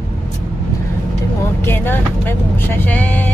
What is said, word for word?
Tengok, okay lah. Baik, saya